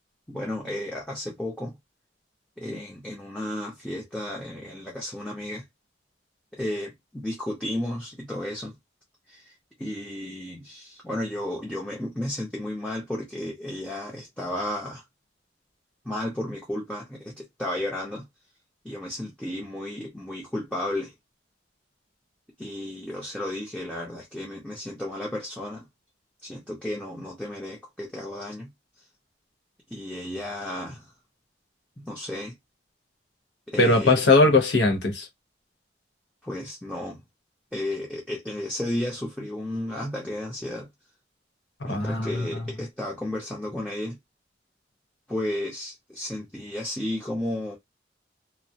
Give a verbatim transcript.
Bueno, eh, hace poco, en, en una fiesta en, en la casa de una amiga, eh, discutimos y todo eso. Y bueno, yo, yo me, me sentí muy mal porque ella estaba mal por mi culpa, este, estaba llorando y yo me sentí muy, muy culpable. Y yo se lo dije, la verdad es que me, me siento mala persona, siento que no, no te merezco, que te hago daño. Y ella, no sé, Pero ha eh, pasado algo así antes. pues no. Eh, e- e- ese día sufrí un ataque de ansiedad mientras que Ah, estaba conversando con ella, pues sentí así como,